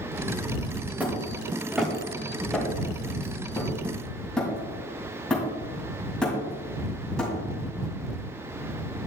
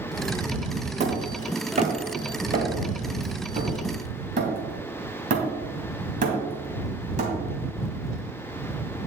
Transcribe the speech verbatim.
(no speech)